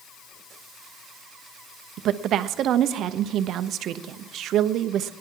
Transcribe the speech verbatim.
He put the basket on his head and came down the street again, shrilly whistling.